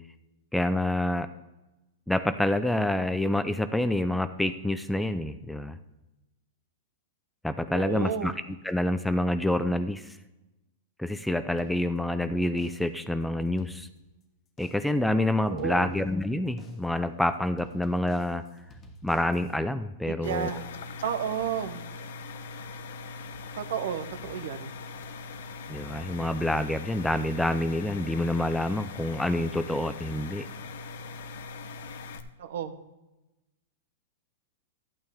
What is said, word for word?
Kaya nga dapat talaga yung mga isa pa yan, eh, yung mga fake news na yan, eh, 'di ba? Dapat talaga mas Oo. makinig ka nalang sa mga journalist. Kasi sila talaga yung mga nagre-research ng mga news. Eh, kasi ang dami ng mga Oo. vlogger ngayon, eh, mga nagpapanggap na mga maraming alam, pero Bigla oo. Totoo, totoo yan. 'Di ba, yung mga vlogger diyan dami-dami nila hindi mo na malaman kung ano yung totoo at hindi. Oo.